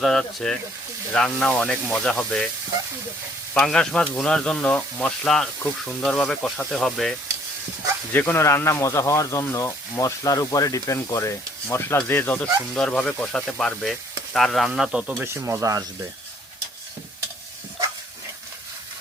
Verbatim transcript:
বোঝা যাচ্ছে রান্নাও অনেক মজা হবে। পাঙ্গাস মাছ ভুনার জন্য মশলা খুব সুন্দরভাবে কষাতে হবে। যে কোনো রান্না মজা হওয়ার জন্য মশলার উপরে ডিপেন্ড করে। মশলা যে যত সুন্দরভাবে কষাতে পারবে তার রান্না তত বেশি মজা আসবে।